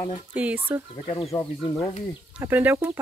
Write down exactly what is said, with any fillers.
Né? Isso. Você vê que era um jovenzinho novo e... Aprendeu com o pai.